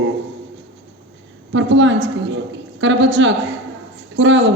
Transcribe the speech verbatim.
Парпуланський. Карабаджак. Куралов.